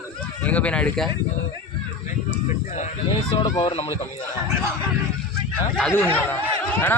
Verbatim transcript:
எங்கே போய் நான் எடுக்க? மேஸோட பவர் நம்மளுக்கு கம்மி தானே, அதுவும் தான். ஆனால்